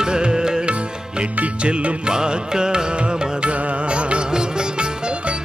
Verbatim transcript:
கூட எட்டி செல்லும் பார்க்காமதா